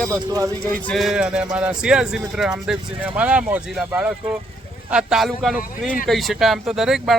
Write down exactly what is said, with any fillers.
બસો આવી ગઈ છે અને અમારા સિયાસી મિત્ર રામદેવજીને અમારા મોજીલા બાળકો આ તાલુકાનું પ્રેમ કહી શકાય. આમ તો દરેક બાળક